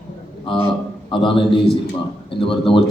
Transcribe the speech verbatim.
അതാണ് എൻ്റെ ഈ സിനിമ എന്ന് പറയുന്ന പോലെ